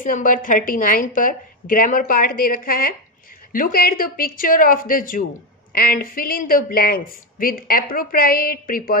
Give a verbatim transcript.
Number thirty nine पर grammar part दे रखा है। Look at the picture of the zoo and fill in the blanks with appropriate preposition